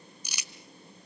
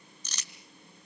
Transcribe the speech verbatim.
(no speech)